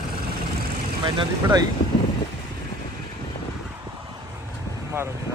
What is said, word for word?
ਮੈਂ ਇਹਨਾਂ ਦੀ ਪੜ੍ਹਾਈ ਮਾਰੋ।